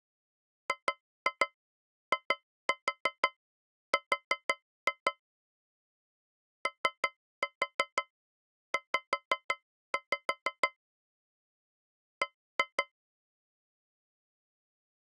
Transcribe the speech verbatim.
(no speech)